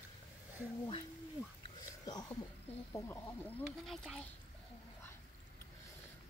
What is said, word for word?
Lọ không một bông lọ một nó ngay chay.